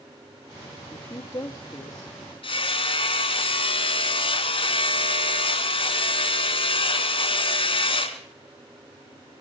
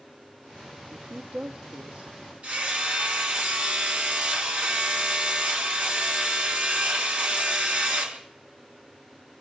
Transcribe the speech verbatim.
Repeat those, please.